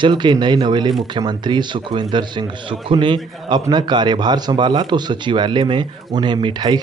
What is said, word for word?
हिमाचल के नए नवेले मुख्यमंत्री सुखविंदर सिंह सुक्खू ने अपना कार्यभार संभाला तो सचिवालय में उन्हें मिठाई